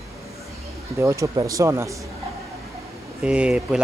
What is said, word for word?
de ocho personas. Eh, pues